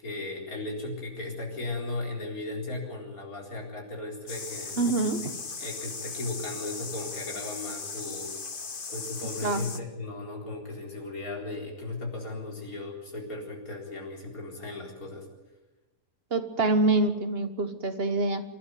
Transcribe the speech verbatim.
que el hecho que, que está quedando en evidencia con la base acá terrestre que, uh-huh. eh, que se está equivocando, eso como que agrava más su, pues, su competencia, ah. no, no, como que esa inseguridad de qué me está pasando si yo soy perfecta, si a mí siempre me salen las cosas. Totalmente, me gusta esa idea.